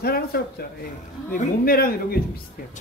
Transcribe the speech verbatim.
사랑스럽죠. 예. 몸매랑 이런 게 좀 비슷해요.